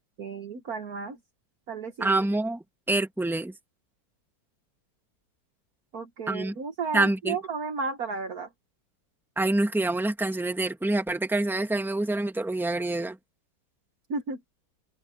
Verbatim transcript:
Sí, ¿cuál más? ¿Cuál le sigue? Amo Hércules. Ok, Amo o sea, también. no me mata, la verdad. Ay, no, es que yo amo las canciones de Hércules. Aparte que sabes que a mí me gusta la mitología griega.